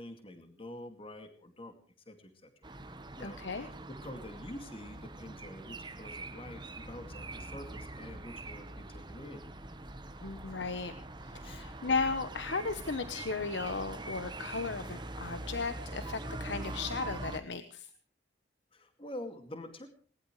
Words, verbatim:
things may look dull, bright, or dark, et cetera, et cetera. Now, Okay. the colors that you see depends on which points of light bounce off the surface and which ones get taken in. Right. Now, how does the material or color of an object affect the kind of shadow that it makes? Well, the material